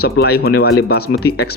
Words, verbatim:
supply होने वाले बासमती